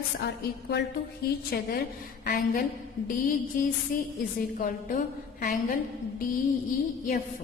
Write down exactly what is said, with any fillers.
are equal to each other, angle D G C is equal to angle D E F.